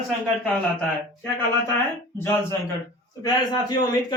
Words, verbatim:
संकट कहलाता है। क्या कहलाता है? जल संकट। तो प्यारे साथियों, उम्मीद